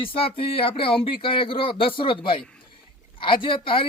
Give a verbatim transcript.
ડીસાથી આપણે અંબિકા એગ્રો દશરથભાઈ, આજે તારીખ